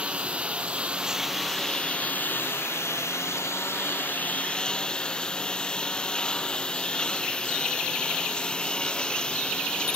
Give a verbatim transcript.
(no speech)